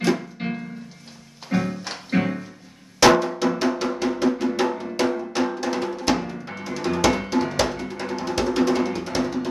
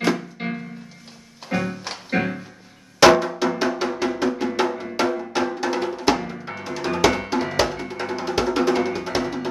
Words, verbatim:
(no speech)